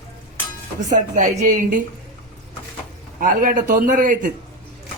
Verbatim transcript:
ఒకసారి ట్రై చేయండి. ఆలుగడ్డ తొందరగా అవుతుంది.